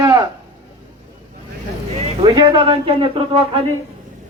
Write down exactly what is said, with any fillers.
विजयदादांच्या नेतृत्वाखाली